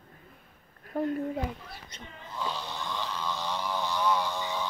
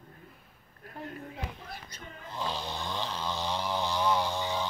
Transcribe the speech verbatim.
Hangi var?